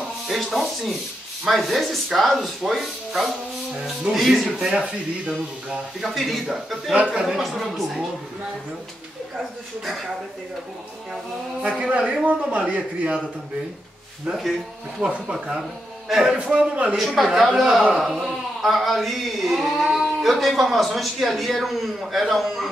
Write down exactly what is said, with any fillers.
estão sim. Mas esses casos foi caso é, no vídeo tem a ferida no lugar. Fica a ferida. Eu tenho praticamente todo mundo. No caso do chupa-cabra teve alguma, tem alguma... Aquilo ali é uma anomalia criada também. Né? O quê? Tipo uma chupa-cabra. É, ele foi uma anomalia. O chupa-cabra ali. Eu tenho informações que ali era um. Era um